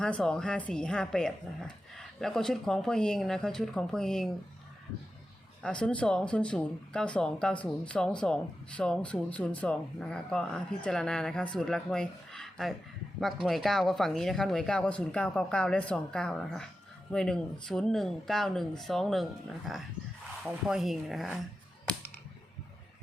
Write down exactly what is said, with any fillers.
ห้าสองห้าสี่ห้าแปดนะคะแล้วก็ชุดของพ่อเฮงนะคะชุดของพ่อเฮงอ่าศูนย์สองศูนย์ศูนย์เก้าสองเก้าศูนย์สองสองสองศูนย์ศูนย์สองนะคะก็พิจารณานะคะสูตรหลักหน่วยมักหน่วยเก้าก็ฝั่งนี้นะคะหน่วยเก้าก็ศูนย์เก้าเก้าเก้าและสองเก้านะคะหน่วยหนึ่งศูนย์หนึ่งเก้าหนึ่งสองหนึ่งนะคะของพ่อเฮงนะคะ